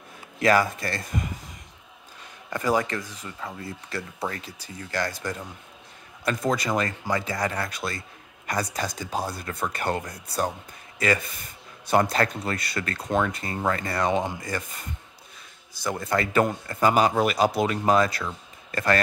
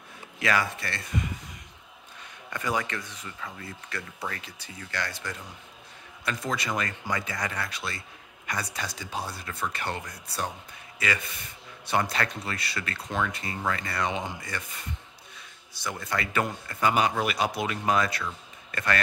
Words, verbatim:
Yeah, okay. I feel like this would probably be good to break it to you guys, but um, unfortunately, my dad actually has tested positive for COVID. So if, so I'm technically should be quarantined right now. Um, if, so if I don't, if I'm not really uploading much, or if I